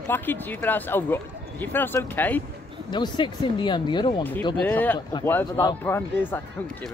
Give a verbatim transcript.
Package, do you think that's, oh, do you think that's okay? There was six in the, um, the other one, the Keep double it, chocolate package. Whatever well. that brand is, I don't give